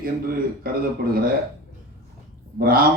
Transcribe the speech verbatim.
என்று கருதப்படுகிற பிராமண